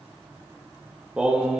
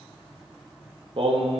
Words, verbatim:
Om